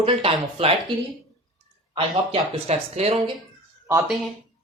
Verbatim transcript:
Total time of flight के लिए। I hope कि आपको स्टेप्स क्लियर होंगे। आते हैं